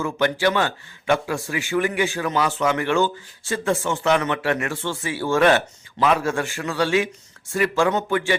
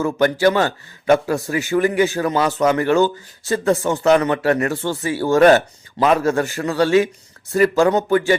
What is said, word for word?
ಗುರು ಪಂಚಮ ಡಾಕ್ಟರ್ ಶ್ರೀ ಶಿವಲಿಂಗೇಶ್ವರ ಮಹಾಸ್ವಾಮಿಗಳು ಸಿದ್ಧ ಸಂಸ್ಥಾನ ಮಠ ನಿಡಸೋಸಿ ಇವರ ಮಾರ್ಗದರ್ಶನದಲ್ಲಿ ಶ್ರೀ ಪರಮಪೂಜ್ಯ